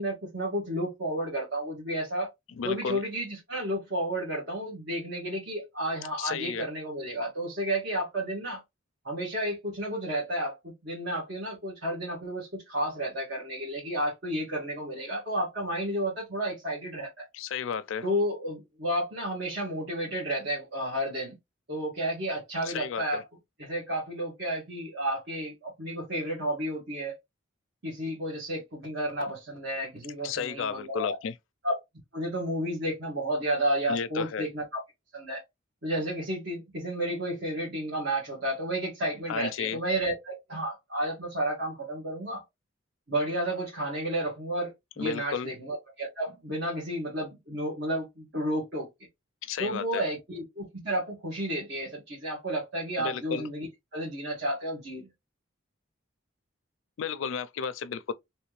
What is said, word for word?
मैं कुछ ना कुछ लुक फॉरवर्ड करता हूँ, कुछ भी ऐसा कोई भी बिल्कुल। छोटी चीज़ जिसको ना लुक फॉरवर्ड करता हूँ देखने के लिए कि आज हाँ, आज ये सही है। करने को मिलेगा। तो उससे क्या है कि आपका दिन ना हमेशा एक कुछ ना कुछ रहता है, आप कुछ दिन में आपके ना कुछ हर दिन आपके पास कुछ खास रहता है करने के लिए कि आज तो ये करने को मिलेगा, तो आपका माइंड जो होता है थोड़ा एक्साइटेड रहता है। सही बात है। तो अ, वो आप ना हमेशा मोटिवेटेड रहते हैं अ, हर दिन। तो क्या है कि अच्छा भी सही लगता है बात है। आपको। जैसे काफ़ी लोग क्या है कि आके अपनी कोई फ़ेवरेट हॉबी होती है, किसी को जैसे कुकिंग करना पसंद है, किसी को सही सिंगिंग कहा बिल्कुल वगैरह। आपने। अब मुझे तो मूवीज़ देखना बहुत ज़्यादा या ये तो स्पोर्ट्स है। देखना काफ़ी पसंद है। तो जैसे किसी टी किसी दिन मेरी कोई फ़ेवरेट टीम का मैच होता है, तो वो एक एक्साइटमेंट हाँ रहती है। तो जी। वही रहता है कि हाँ, आज अपना सारा काम खत्म करूँगा, बढ़िया सा कुछ खाने के लिए रखूँगा और ये मैच बिल्कुल। देखूँगा बढ़िया सा, बिना किसी मतलब नो मतलब रोक-टोक के। सही तो बात वो है। है कि वो किस तरह आपको खुशी देती है ये सब चीज़ें, आपको लगता है कि आप जो बिल्कुल। ज़िंदगी जिस तरह से जीना चाहते हो, आप जी रहे हो। बिल्कुल, मैं आपकी बात से बिल्कुल